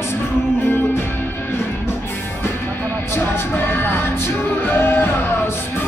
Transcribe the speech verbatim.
Judgment to love.